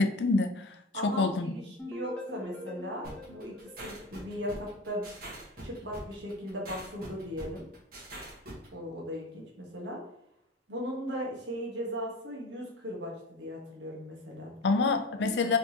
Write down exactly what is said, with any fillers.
Ettim de şok Ama oldum. ilişki yoksa mesela bu ikisi bir yatakta çıplak bir şekilde basıldı diyelim. O, o da ilginç mesela. Bunun da şeyi cezası yüz kırbaçtı diye hatırlıyorum mesela. Ama mesela